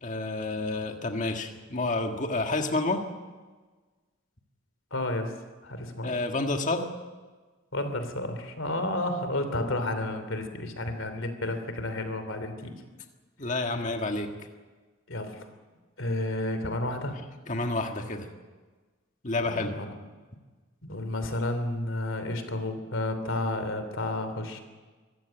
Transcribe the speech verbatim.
آه طب ماشي، ما جو- آه، حارس مرمى. اه يس، حارس مرمى. آه فان der سار. وندر سار. اه انا قلت هتروح على بيرسي، مش عارف، هنلف لفة كده حلوة وبعدين تيجي. لا يا عم عيب عليك. يلا. آه كمان واحدة. كمان واحدة كده. لعبة حلوة. يلا. نقول مثلا آه، قشطة اهو، آه، بتاع آه، بتاع خش.